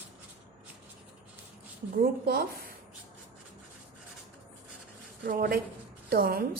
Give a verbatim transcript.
group of product terms